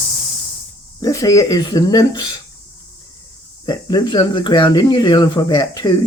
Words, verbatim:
This here is the nymphs that lives under the ground in New Zealand for about two